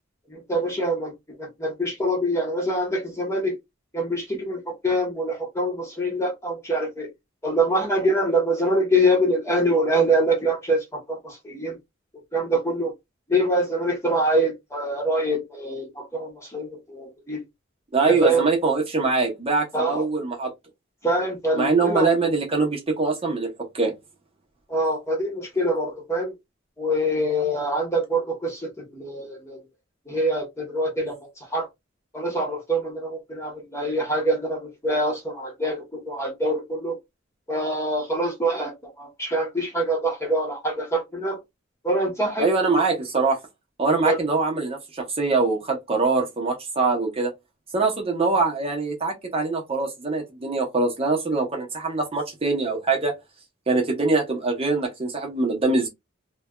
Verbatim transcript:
انت يا باشا ما ما تنبيش طلبي، يعني مثلا عندك الزمالك كان بيشتكي من الحكام والحكام المصريين لا ومش عارف ايه. طب لما احنا جينا لما الزمالك جه يقابل الاهلي والاهلي قال لك لا مش عايز حكام مصريين والكلام ده كله، ليه بقى الزمالك طبعا عايز راي الحكام المصريين الموجودين؟ ايوه الزمالك ما وقفش معاك، باعك في آه. اول محطه، فاهم؟ مع ان هم دايما اللي كانوا بيشتكوا اصلا من الحكام. اه فدي مشكله برضه، فاهم؟ وعندك برضه قصه اللي هي انت دلوقتي لما انسحبت خلاص عرفتهم ان انا ممكن اعمل اي حاجه، ان انا مش باقي اصلا على اللعب كله على الدوري كله، فخلاص بقى انت مش عنديش حاجه اضحي بقى ولا حاجه اخاف منها فانا انسحب. ايوه انا معاك الصراحه، هو انا معاك ان هو عمل لنفسه شخصيه وخد قرار في ماتش صعب وكده، بس انا اقصد ان هو يعني اتعكت علينا وخلاص، زنقت الدنيا وخلاص. لا انا اقصد لو كنا انسحبنا في ماتش تاني او حاجه كانت الدنيا هتبقى غير انك تنسحب من قدام